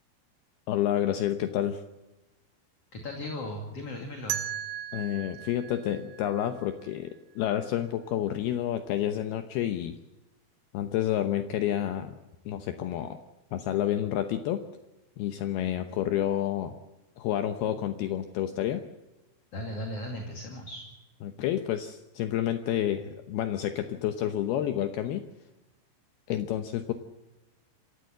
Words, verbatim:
Hola, Graciela, ¿qué tal? ¿Qué tal, Diego? Dímelo, dímelo. Eh, fíjate, te, te hablaba porque la verdad estoy un poco aburrido, acá ya es de noche y antes de dormir quería, no sé, como pasarla bien un ratito y se me ocurrió jugar un juego contigo, ¿te gustaría? Dale, dale, dale, empecemos. Ok, pues simplemente, bueno, sé que a ti te gusta el fútbol igual que a mí, entonces, pues,